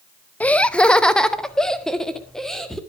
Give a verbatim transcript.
(no speech)